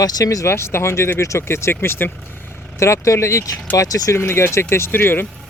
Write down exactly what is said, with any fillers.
Bahçemiz var. Daha önce de birçok kez çekmiştim. Traktörle ilk bahçe sürümünü gerçekleştiriyorum.